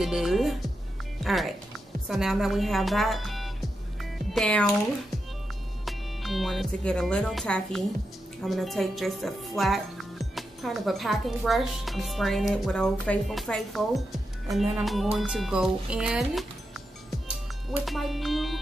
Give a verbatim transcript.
to do. All right, so now that we have that down, we want it to get a little tacky. I'm gonna take just a flat, kind of a packing brush. I'm spraying it with Old Faithful Faithful, and then I'm going to go in with my new